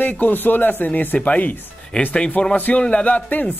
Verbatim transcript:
de consolas en ese país. Esta información la da Tencent.